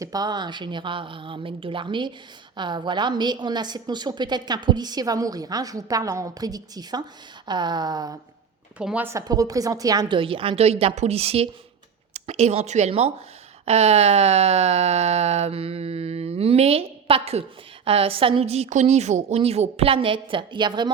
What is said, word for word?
c'est pas un général, un mec de l'armée, euh, voilà, mais on a cette notion peut-être qu'un policier va mourir, hein, je vous parle en prédictif, hein, euh, pour moi ça peut représenter un deuil, un deuil d'un policier éventuellement, euh, mais pas que, euh, ça nous dit qu'au niveau, au niveau planète, il y a vraiment